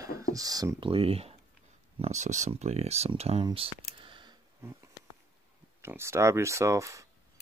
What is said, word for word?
simply, not so simply sometimes. Don't stab yourself.